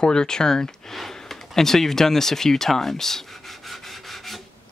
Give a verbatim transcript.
quarter turn. And so you've done this a few times.